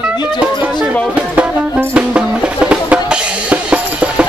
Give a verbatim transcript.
你就是你矛盾。